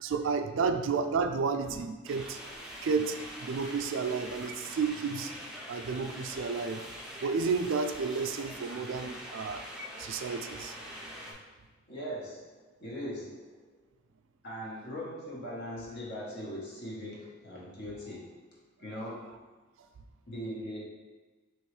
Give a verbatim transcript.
So I that dual that duality kept kept democracy alive, and it still keeps uh, democracy alive. But isn't that a lesson for modern uh, societies?